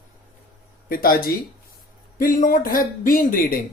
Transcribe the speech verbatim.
Pitaji will not have been reading.